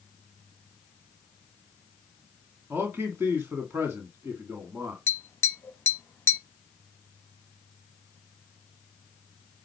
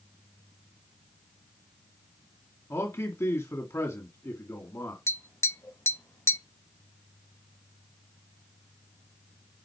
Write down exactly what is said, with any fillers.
I'll keep these for the present, if you don't mind.